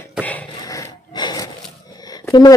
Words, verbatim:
Yung mga